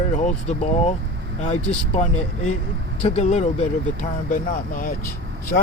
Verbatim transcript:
It holds the ball. I just spun it. It took a little bit of a turn, but not much.